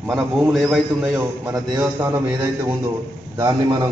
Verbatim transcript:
మన భూములు ఏవైతే ఉన్నాయో, మన దేవస్థానం ఏదైతే ఉందో దాన్ని మనం